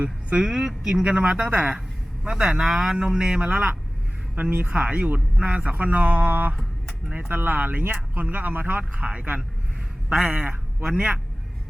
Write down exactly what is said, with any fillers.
ซื้อกินกันมาตั้งแต่ตั้งแต่นานนมเนมาแล้วล่ะมันมีขายอยู่หน้าสคนในตลาดอะไรเงี้ยคนก็เอามาทอดขายกันแต่วันเนี้ย